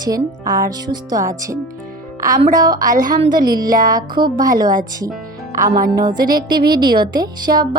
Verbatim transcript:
আছেন আর সুস্থ আছেন। আমরাও আলহামদুলিল্লাহ খুব ভালো আছি। আমার নতুন একটি ভিডিওতে সব